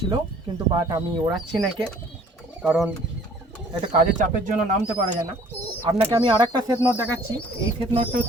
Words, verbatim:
ছিল, কিন্তু বাট আমি ওড়াচ্ছি না একে, কারণ একটা কাজের চাপের জন্য নামতে পারা যায় না। আপনাকে আমি আর একটা সেট নোট দেখাচ্ছি। এই সেট নোটটা